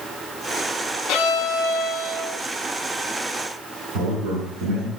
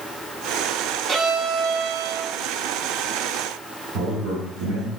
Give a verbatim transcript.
However, you know,